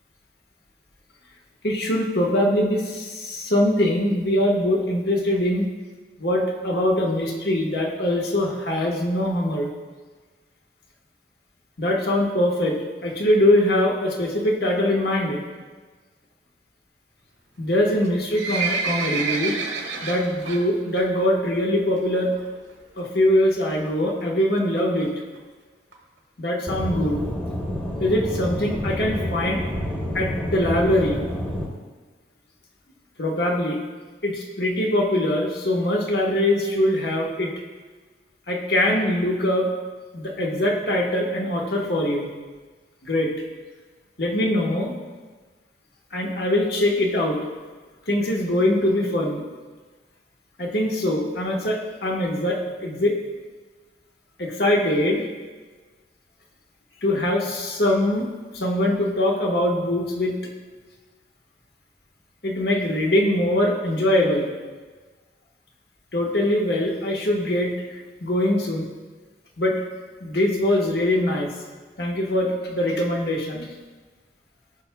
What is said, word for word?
It should probably be something we are both interested in. What about a mystery that also has no humor? That sounds perfect. Actually, do you have a specific title in mind? There's a mystery com- comedy movie that go, that got really popular a few years ago. Everyone loved it. That sounds good. Is it something I can find at the library? Probably. It's pretty popular, so most libraries should have it. I can look up the exact title and author for you. Great. Let me know and I will check it out. Things is going to be fun. I think so. I'm exci- I'm exi- exi- excited to have some someone to talk about books with. It make reading more enjoyable. Totally well. I should get going soon. But this was really nice. Thank you for the recommendation.